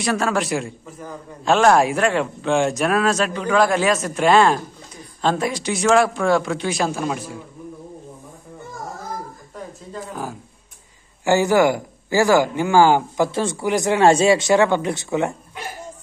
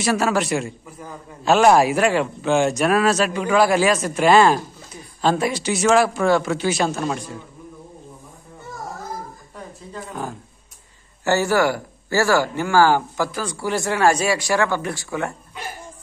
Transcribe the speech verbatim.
ಅಂತಾನೆ ಬರ್ಸಿವ್ರಿ ಅಲ್ಲ ಇದ್ರಾಗ ಜನನ ಸರ್ಟಿಫಿಕೇಟ್ ಒಳಗೆ ಅಲಿಯಾಸ್ ಇತ್ರೆ ಅಂತಾಗ ಟಿ ಸಿ ಒಳಗೆ ಪೃಥ್ವೀಶ್ ಅಂತಾನೆ ಮಾಡ್ಸಿವ್ರಿ. ಹಾಂ ಇದು ಇದು ನಿಮ್ಮ ಪತ್ತೊಂದು ಸ್ಕೂಲ್ ಹೆಸರೇನು ಅಜಯ್ ಅಕ್ಷರ ಪಬ್ಲಿಕ್ ಸ್ಕೂಲ?